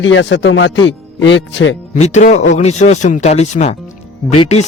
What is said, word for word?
રિયાસતોમાંથી એક છે। મિત્રો, ઓગણીસો સુડતાલીસ માં બ્રિટિશ